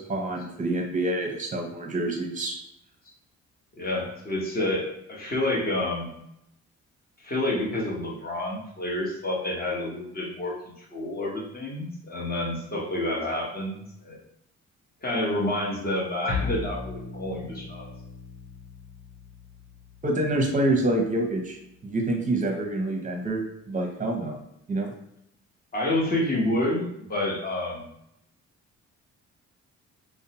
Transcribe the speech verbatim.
on for the N B A to sell more jerseys. Yeah, it's. Uh, I feel like um, I feel like because of LeBron, players thought they had a little bit more control over things, and then stuff like that happens. It kind of reminds them that they're not really calling the shots. But then there's players like Jokic. You think he's ever going to leave Denver? Like, hell no. You know? I don't think he would, but um,